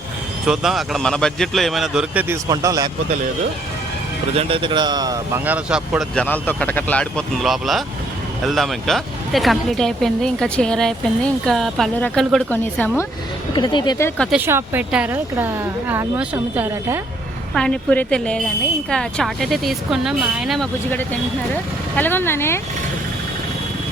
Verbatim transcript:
చూద్దాం, అక్కడ మన బడ్జెట్లో ఏమైనా దొరికితే తీసుకుంటాం, లేకపోతే లేదు. ప్రజెంట్ అయితే ఇక్కడ బంగారం షాప్ కూడా జనాలతో కటకటలు ఆడిపోతుంది లోపల. వెళ్దాం. ఇంకా కంప్లీట్ అయిపోయింది, ఇంకా చీర అయిపోయింది, ఇంకా పలు రకాలు కూడా కొనేసాము. ఇక్కడైతే ఇదైతే కొత్త షాప్ పెట్టారు, ఇక్కడ ఆల్మోస్ట్ అమ్ముతారట. పానీపూరి అయితే లేదండి. ఇంకా చాట్ అయితే తీసుకున్నాం, మా ఆయన మా బుజ్జి కూడా తింటున్నారు. ఎలాగుందనే